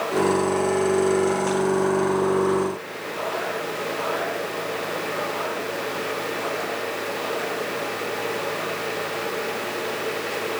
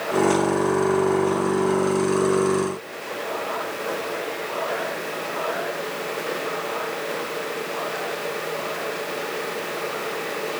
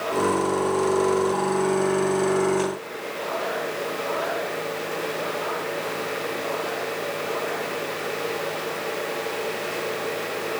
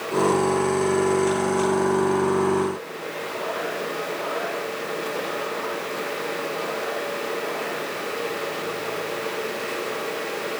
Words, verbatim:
(no speech)